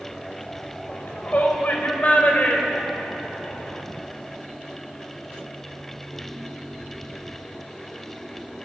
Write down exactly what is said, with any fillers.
Only humanity!